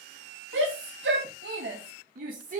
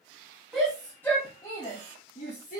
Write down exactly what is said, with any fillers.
Mister Penis, you see